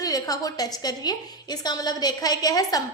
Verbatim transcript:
रेखा को टच कर रही है, इसका मतलब रेखा क्या है,